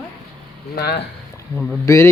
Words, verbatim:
না বেরি